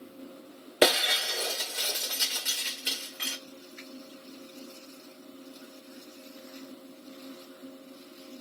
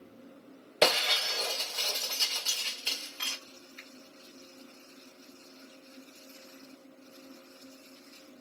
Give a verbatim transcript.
(no speech)